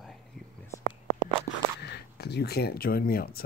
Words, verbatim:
You miss me. Because you can't join me outside.